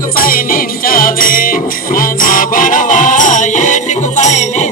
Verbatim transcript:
పయనించావే నా పడవ ఏటికి పయని